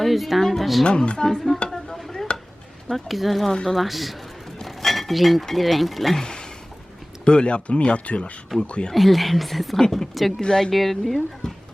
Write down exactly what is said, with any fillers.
O yüzdendir. Ondan mı? Hı hı. Bak güzel oldular. Renkli renkli. Böyle yaptın mı yatıyorlar uykuya. Ellerinize sağlık. Çok güzel görünüyor.